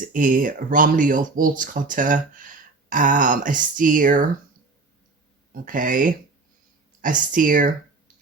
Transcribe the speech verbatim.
é Romilly ó bhfolscoilte um, a stír, okay, a stír